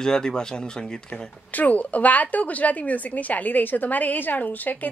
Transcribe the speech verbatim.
ગુજરાતી ભાષાનું સંગીત કહેવાય. ટ્રુ. વાત તો ગુજરાતી મ્યુઝિકની ચાલી રહી છે, તો મારે એ જાણવું છે કે